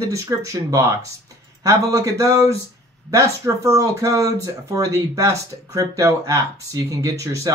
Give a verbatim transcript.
the description box. Have a look at those. Best referral codes for the best crypto apps. You can get yourself